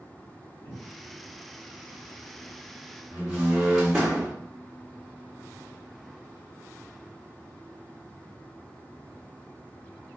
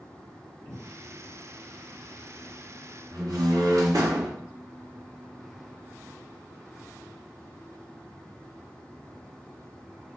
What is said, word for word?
(no speech)